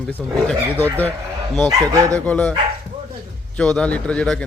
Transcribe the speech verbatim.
ਵੀ ਸੁੰਦੀ ਚੰਗੀ ਦੁੱਧ ਮੌਕੇ ਤੇ ਇਹਦੇ ਕੋਲ ਚੌਦਾਂ ਲੀਟਰ ਜਿਹੜਾ